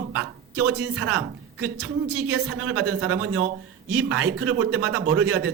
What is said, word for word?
맡겨진 사람, 그 청지기의 사명을 받은 사람은요, 이 마이크를 볼 때마다 뭐를 해야 되죠?